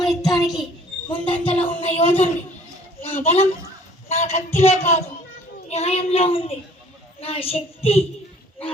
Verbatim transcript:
యుద్ధానికి ముందంజలో ఉన్న యోధుల్ని. నా బలం నా కత్తిలో కాదు న్యాయంలో ఉంది. నా శక్తి